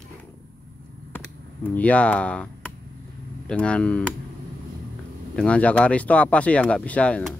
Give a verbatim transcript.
Ya, dengan dengan Zakaristo apa sih yang nggak bisa?